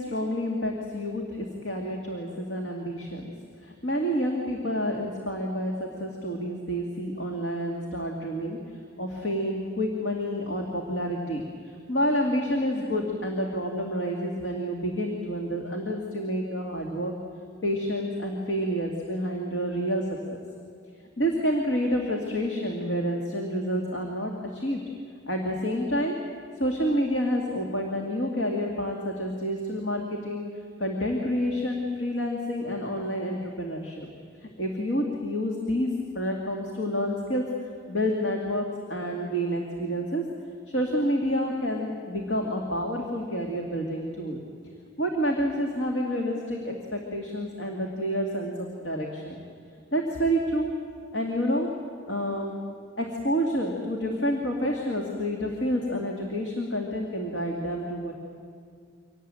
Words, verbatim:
strongly impacts youth is career choices and ambitions. Many young people are inspired by success stories they see online and start dreaming of fame, quick money, or popularity. While ambition is good, and the problem arises when you begin to under- underestimate the hard work, patience, and failures behind the real success. This can create a frustration where instant results are not achieved. At the same time, social media has opened a new career path such as digital marketing, content creation, freelancing, and online entrepreneurship. If youth use these platforms to learn skills, build networks, and gain experiences, social media can become a powerful career building tool. What matters is having realistic expectations and a clear sense of direction. That's very true. And you know, um, exposure to different professionals, creative fields, and educational content can guide them toward